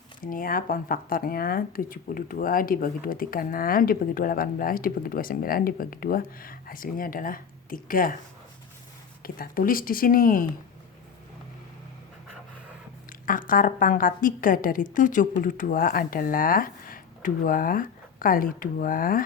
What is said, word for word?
Ini ya pohon faktornya tujuh puluh dua dibagi dua tiga enam dibagi dua delapan belas dibagi dua sembilan dibagi dua, hasilnya adalah tiga. Kita tulis di sini. Akar pangkat tiga dari tujuh puluh dua adalah dua kali dua